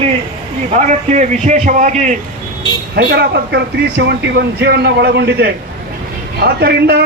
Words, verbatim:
ಈ ಭಾಗಕ್ಕೆ ವಿಶೇಷವಾಗಿ ಹೈದರಾಬಾದ್ ಕರ್ ತ್ರೀ ಸೆವೆಂಟಿ ಒನ್ ಜೆ ಅನ್ನು ಒಳಗೊಂಡಿದೆ. ಆದ್ದರಿಂದ